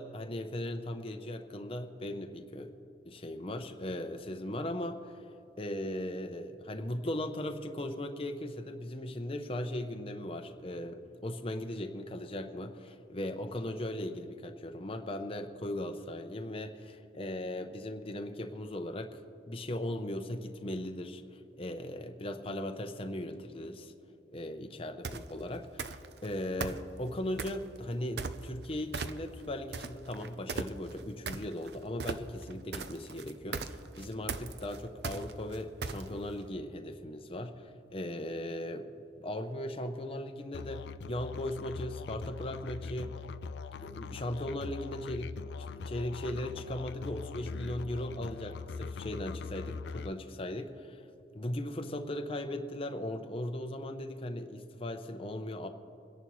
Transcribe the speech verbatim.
hani Efe'lerin tam geleceği hakkında benim de bir şeyim var, e, sezim var ama e, hani mutlu olan taraf için konuşmak gerekirse de bizim için de şu an şey gündemi var. E, Osimhen gidecek mi, kalacak mı? Ve Okan Hoca ile ilgili birkaç yorum var. Ben de koyu Galatasaraylıyım ve e, bizim dinamik yapımız olarak bir şey olmuyorsa gitmelidir. E, biraz parlamenter sistemle yönetiriz e, içeride futbol olarak. Ee, Okan Hoca hani Türkiye içinde Süper Lig için tamam başarılı bir hoca, üçüncü yıl oldu ama bence kesinlikle gitmesi gerekiyor. Bizim artık daha çok Avrupa ve Şampiyonlar Ligi hedefimiz var. Ee, Avrupa ve Şampiyonlar Ligi'nde de Young Boys maçı, Sparta Prag maçı, Şampiyonlar Ligi'nde çeyrek, çeyrek şeylere çıkamadık ve otuz beş milyon euro alacaktık sırf şeyden çıksaydık, buradan çıksaydık. Bu gibi fırsatları kaybettiler. Or orada o zaman dedik hani istifa etsin, olmuyor.